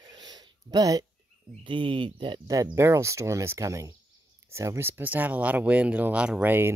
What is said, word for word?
But the that, that barrel storm is coming. So we're supposed to have a lot of wind and a lot of rain.